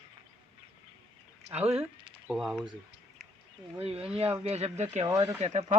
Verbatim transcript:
આવું છે ઓ આવું છે ભાઈ એની આ બે શબ્દ કહેવા હોય તો કહેતા